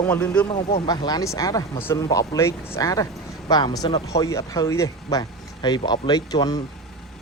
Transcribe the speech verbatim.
không mà lươn lươn nó không có bà lá đi xá đó mà xin bọp lấy xá đó và mà xin nó thôi ở hơi đi bà hay bọp lấy cho